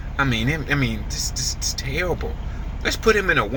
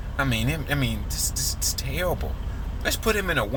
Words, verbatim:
I mean, I mean, this, this, this is terrible. Let's put him in a